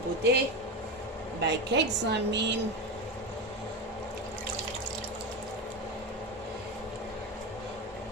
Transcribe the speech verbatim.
Kote, bay kek zanmim.